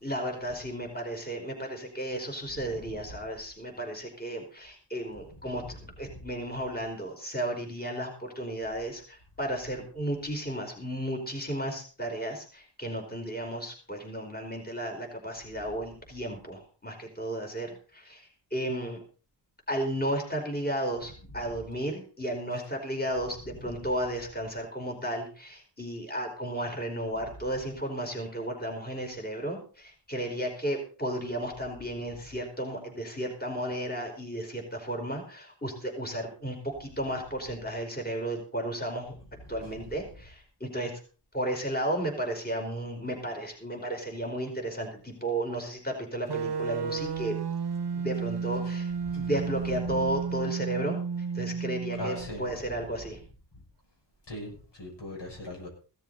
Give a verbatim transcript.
La verdad sí me parece, me parece que eso sucedería, ¿sabes? Me parece que, em, como t- eh, venimos hablando, se abrirían las oportunidades para hacer muchísimas, muchísimas tareas que no tendríamos, pues, normalmente la, la capacidad o el tiempo, más que todo, de hacer. Em, Al no estar ligados a dormir y al no estar ligados de pronto a descansar como tal y a como a renovar toda esa información que guardamos en el cerebro, creería que podríamos también en cierto, mo- de cierta manera y de cierta forma usted, usar un poquito más porcentaje del cerebro del cual usamos actualmente. Entonces, por ese lado me parecía, mu- me parec- me parecería muy interesante, tipo, no sé si te has visto la película Lucy, que de pronto desbloquea todo, todo el cerebro. Entonces creería que Ah, sí, puede ser algo así. sí, sí, podría ser algo.